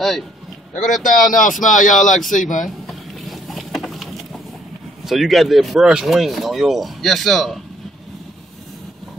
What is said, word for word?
Hey, look at that thigh now smile y'all like to see, man. So you got that brush wing on yours? Yes, sir.